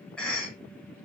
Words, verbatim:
(no speech)